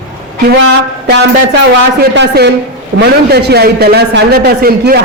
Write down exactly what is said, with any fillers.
किंवा त्या आंब्याचा वास येत असेल म्हणून त्याची आई त्याला सांगत असेल की